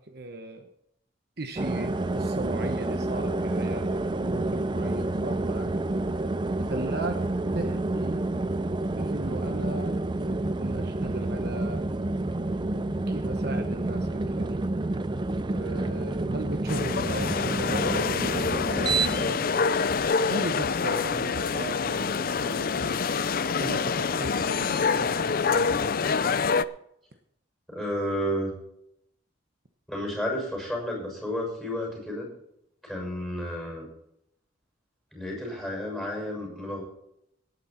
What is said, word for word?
آه، إشي قصة معينة صارت بحياتك موقف معين صار معك خلاك تحكي إنه أنا بدي أشتغل على كيف أساعد الناس أكثر. آه، هل بتشوف خطأ هل بتشوف أه انا مش عارف اشرح لك، بس هو في وقت كده كان آه، لقيت الحياة معايا ملخبطة